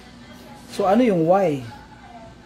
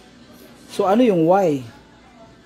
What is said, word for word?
So ano yung why?